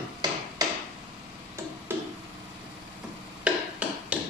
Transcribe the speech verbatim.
(no speech)